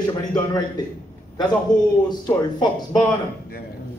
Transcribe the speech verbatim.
when he done right there. That's a whole story. Fox Barnum. Yeah.